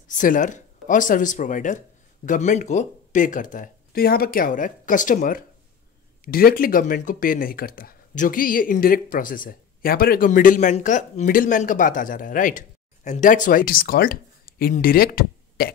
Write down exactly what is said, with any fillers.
Seller और service provider government को पे करता है। तो यहाँ पर क्या हो रहा है, कस्टमर डायरेक्टली गवर्नमेंट को पे नहीं करता, जो कि ये इनडायरेक्ट प्रोसेस है। यहाँ पर एक मिडिल मैन का मिडिल मैन का बात आ जा रहा है, right, and that's why it is called indirect